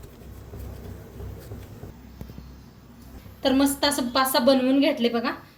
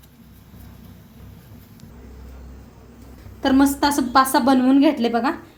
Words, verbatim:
तर मस्त असं पास्ता बनवून घेतले बघा.